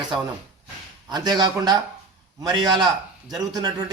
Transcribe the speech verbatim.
చేస్తూ ఉన్నాం. అంతేకాకుండా మరి అలా జరుగుతున్నటువంటి